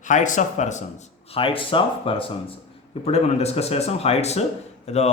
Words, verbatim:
Heights of persons heights of persons ఇప్పుడే మనం discuss చేసాం. హైట్స్ ఏదో